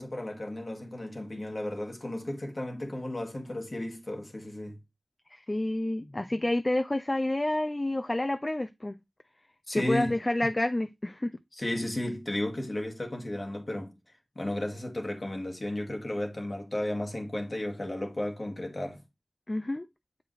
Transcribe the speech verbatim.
para la carne lo hacen con el champiñón. La verdad desconozco exactamente cómo lo hacen, pero sí he visto. Sí, sí, sí. Sí, así que ahí te dejo esa idea y ojalá la pruebes, pues, que puedas Sí, dejar la carne. sí, sí, sí. Te digo que sí lo había estado considerando, pero bueno, gracias a tu recomendación, yo creo que lo voy a tomar todavía más en cuenta y ojalá lo pueda concretar. Ujú.